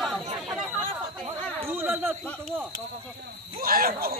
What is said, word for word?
누구 날라 또 떠고.